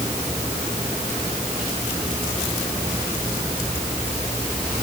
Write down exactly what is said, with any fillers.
(no speech)